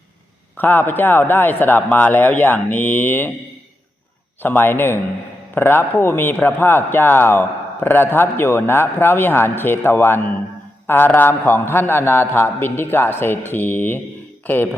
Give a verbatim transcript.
ข้าพเจ้าได้สดับมาแล้วอย่างนี้สมัยหนึ่งพระผู้มีพระภาคเจ้าประทับอยู่ณพระวิหารเชตวันอารามของท่านอนาถบิณฑิกเศรษฐีเขต